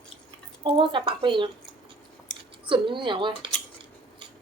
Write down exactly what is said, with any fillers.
โอ้กระปักไปอีกสุดเหนียวเลย